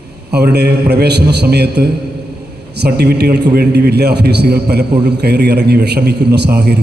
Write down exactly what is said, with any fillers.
അവരുടെ പ്രവേശന സമയത്ത് സർട്ടിഫിക്കറ്റുകൾക്ക് വേണ്ടി വില്ലേജ് ഓഫീസുകൾ പലപ്പോഴും കയറി ഇറങ്ങി വിഷമിക്കുന്ന സാഹചര്യം